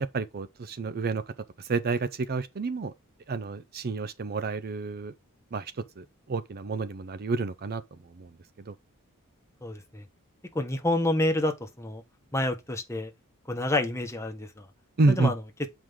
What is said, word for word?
やっぱりこう年の上の方とか世代が違う人にも、あの、信用してもらえる、まあ、一つ大きなものにもなり得るのかなとも思うんですけど。そうですね。結構日本のメールだとその前置きとして、こう長いイメージがあるんですが、それでもあうんうん。の、け